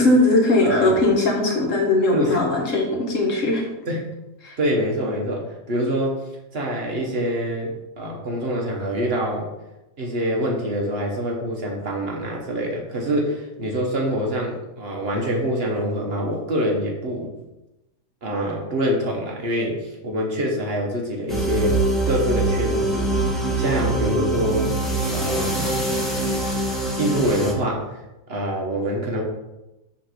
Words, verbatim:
是不是可以和平相处，但是没有办法完全融进去。对，没错没错。比如说，在一些呃公众的场合遇到一些问题的时候，还是会互相帮忙啊之类的。可是你说生活上啊、呃完全互相融合嘛，我个人也不啊、呃不认同啦，因为我们确实还有自己的一些各自的圈子。像比如说呃印度人的话，呃我们可能